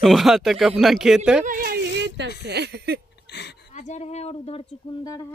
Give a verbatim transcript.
वहाँ तक अपना खेत है, ये तक है। गाजर है और उधर चुकंदर है।